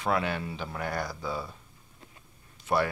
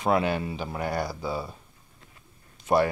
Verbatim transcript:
front end, I'm going to add the